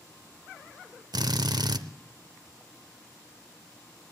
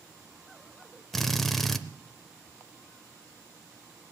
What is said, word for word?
(no speech)